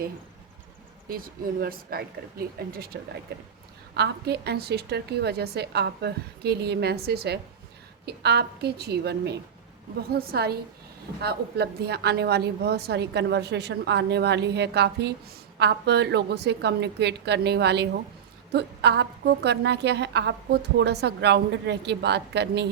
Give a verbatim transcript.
Please universe guide करें, please ancestor guide करें। आपके एंसेस्टर की वजह से आपके लिए मैसेज है कि आपके जीवन में बहुत सारी उपलब्धियां आने वाली, बहुत सारी कन्वर्सेशन आने वाली है, काफ़ी आप लोगों से कम्युनिकेट करने वाले हो। तो आपको करना क्या है, आपको थोड़ा सा ग्राउंडेड रह के बात करनी है।